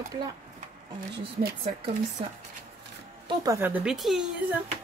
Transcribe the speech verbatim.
Hop là, on va juste mettre ça comme ça pour pas faire de bêtises.